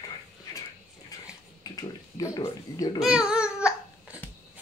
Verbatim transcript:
Get ready, get ready, get ready.